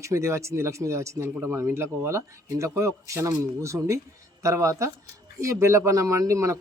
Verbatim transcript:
లక్ష్మీదేవి వచ్చింది లక్ష్మీదేవి వచ్చింది అనుకుంటే మనం ఇంట్లోకి పోవాలా. ఇంట్లోకి పోయి ఒక క్షణం కూర్చుండి తర్వాత ఈ బెల్లపన్నం అండి మనకు